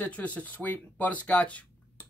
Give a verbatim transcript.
citrus, it's sweet, butterscotch.